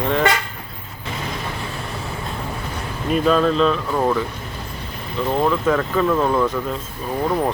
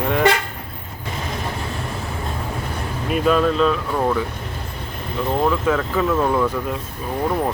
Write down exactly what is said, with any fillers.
അങ്ങനെ ഇനി ഇതാണുള്ള road. Road തിരക്കുണ്ടെന്നുള്ളൂ, പക്ഷേ റോഡ് മോശം.